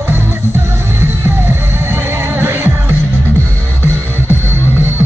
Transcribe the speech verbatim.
(no speech)